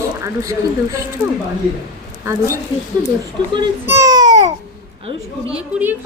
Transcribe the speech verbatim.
আরুষ কি দুষ্টু, আরুষ কি একটু দুষ্টু করেছে, আরুষ কুড়িয়ে কুড়িয়ে